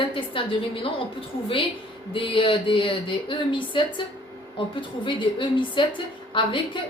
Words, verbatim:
L'intestin de ruminant, on peut trouver des, des, des E M I sept, on peut trouver des E M I sept avec